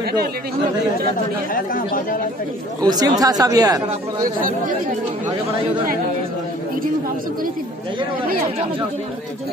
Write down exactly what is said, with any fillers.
उसी में था सब यार। आगे बढ़ाइए उधर।